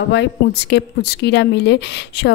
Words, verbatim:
সবাই পুচকে পুচকিরা মিলে সব